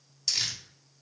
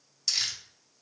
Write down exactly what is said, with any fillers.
(no speech)